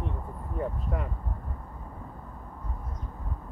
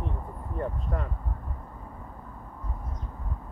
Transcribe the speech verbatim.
Hier, bestaan.